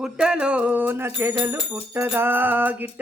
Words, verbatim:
పుట్టలోన చెదలు పుట్టదా గిట్ట